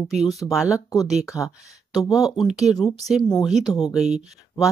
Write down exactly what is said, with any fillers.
रूपी उस बालक को देखा तो वह उनके रूप से मोहित हो गई।